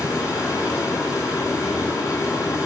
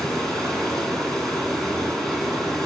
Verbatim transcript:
(no speech)